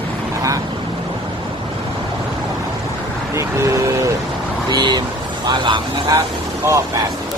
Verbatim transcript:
นะฮะนี่คือฟิล์มมาหลังนะครับก็แปดสิบ